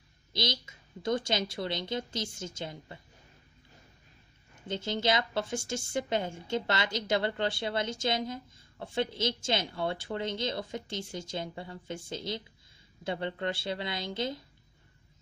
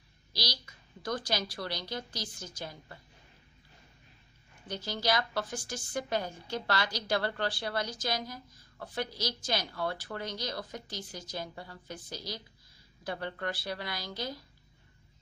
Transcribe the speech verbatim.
एक दो चैन छोड़ेंगे और तीसरी चैन पर देखेंगे आप पफ स्टिच से पहले के बाद एक डबल क्रोशिया वाली चैन है और फिर एक चैन और छोड़ेंगे और फिर तीसरी चैन पर हम फिर से एक डबल क्रोशिया बनाएंगे